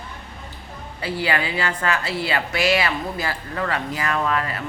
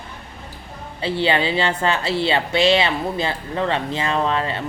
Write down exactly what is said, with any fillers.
အကြီးရများများစားအကြီးရပဲမှုများလောက်တာများသွားတယ်